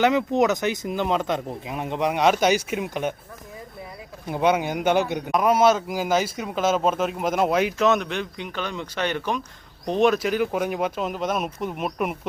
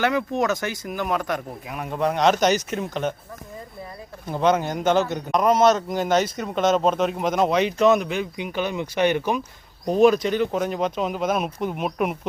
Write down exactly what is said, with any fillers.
எல்லாமே பூவோட சைஸ் இந்த மாதிரி தான் இருக்கும். ஓகேங்களா, அங்கே பாருங்கள் அடுத்து ஐஸ்கிரீம் கலர். இங்கே பாருங்கள் எந்த அளவுக்கு இருக்குது, தரமாக இருக்குங்க. இந்த ஐஸ்கிரீம் கலரை பொறுத்த வரைக்கும் பார்த்தீங்கன்னா ஒயிட்டும் அந்த பேபி பிங்க் கலர் மிக்ஸ் ஆகிருக்கும். ஒவ்வொரு செடியிலும் குறைஞ்சபட்சம் வந்து பார்த்தீங்கன்னா முப்பது மொட்டு முப்பது